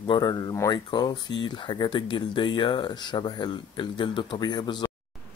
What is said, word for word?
جار المايكا، في الحاجات الجلدية شبه الجلد الطبيعي بالظبط.